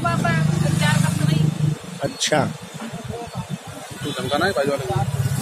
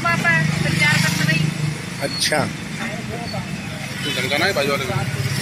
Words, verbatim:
अच्छा।